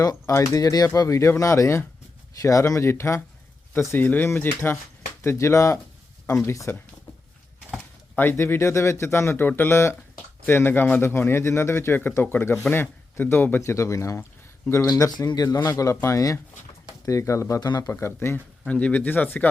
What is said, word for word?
ਅੱਜ ਦੀ ਜਿਹੜੀ ਆਪਾਂ ਵੀਡੀਓ ਬਣਾ ਰਹੇ ਹਾਂ ਸ਼ਹਿਰ ਮਜੀਠਾ, ਤਹਿਸੀਲ ਵੀ ਮਜੀਠਾ ਤੇ ਜ਼ਿਲ੍ਹਾ ਅੰਮ੍ਰਿਤਸਰ। ਅੱਜ ਦੀ ਵੀਡੀਓ ਦੇ ਵਿੱਚ ਤੁਹਾਨੂੰ ਟੋਟਲ ਤਿੰਨ ਗਾਵਾਂ ਦਿਖਾਉਣੀਆਂ, ਜਿਨ੍ਹਾਂ ਦੇ ਵਿੱਚੋਂ ਇੱਕ ਤੋਕੜ ਗੱਭਣ ਆ ਤੇ ਦੋ ਬੱਚੇ ਤੋਂ ਬਿਨਾਂ ਵਾ। ਗੁਰਵਿੰਦਰ ਸਿੰਘ ਗਿੱਲ ਉਹਨਾਂ ਕੋਲ ਆਪਾਂ ਆਏ ਆ ਤੇ ਗੱਲਬਾਤ ਹੁਣ ਆਪਾਂ ਕਰਦੇ ਹਾਂ। ਹਾਂਜੀ ਵੀਰ ਜੀ, ਸਤਿ ਸ਼੍ਰੀ ਅਕਾਲ।